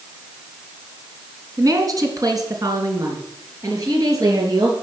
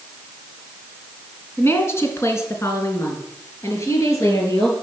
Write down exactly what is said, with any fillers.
The marriage took place the following month, and a few days later the old